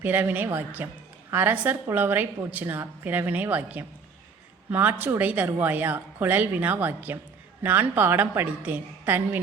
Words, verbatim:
பிறவினை வாக்கியம். அரசர் புலவரை போற்றினார். பிறவினை வாக்கியம். மாற்று உடை தருவாயா? குழல் வினா வாக்கியம். நான் பாடம் படித்தேன். தன்வினை